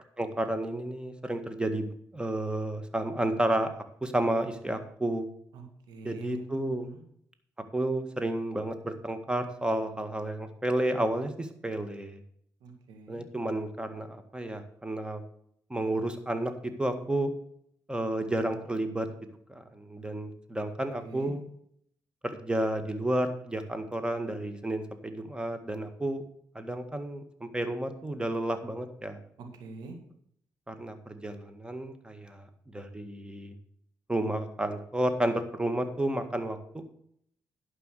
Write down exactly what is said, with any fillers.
Pertengkaran ini nih sering terjadi, eee, sam antara aku sama istri aku. Jadi Oke, itu, mhm. aku sering banget bertengkar soal hal-hal yang sepele, awalnya sih sepele. Sebenarnya Oke. cuman karena apa ya, karena mengurus anak itu aku, eee, jarang terlibat gitu kan, dan sedangkan aku Oke. kerja di luar, kerja kantoran dari Senin sampai Jumat, dan aku kadang kan sampai rumah tuh udah lelah banget ya. Oke. Karena perjalanan kayak dari rumah ke kantor, kantor ke rumah tuh makan waktu